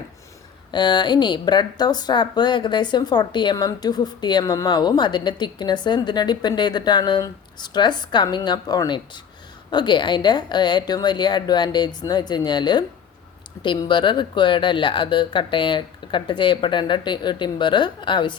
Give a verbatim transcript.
ഇനി breadth of strap ഏകദേശം forty M M to fifty M M ആവും. അതിൻ്റെ തിക്നെസ് എന്തിനെ ഡിപ്പെൻഡ് ചെയ്തിട്ടാണ്? Stress coming up on it. Okay, അതിൻ്റെ ഏറ്റവും വലിയ അഡ്വാൻറ്റേജ് എന്ന് വെച്ച് കഴിഞ്ഞാൽ ടിമ്പർ റിക്വയർഡ് അല്ല, അത് കട്ട് കട്ട് ചെയ്യപ്പെടേണ്ട ടി ടിമ്പർ ആവശ്യം